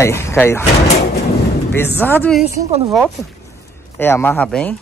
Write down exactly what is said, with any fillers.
Aí, caiu. Pesado esse, hein, quando volta. É, amarra bem.